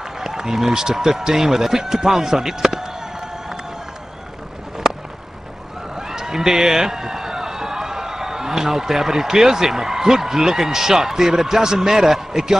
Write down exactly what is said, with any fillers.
He moves to fifteen with it. Quick to pounce on it. In the air. Man out there, but he clears him. A good looking shot there, but it doesn't matter. It goes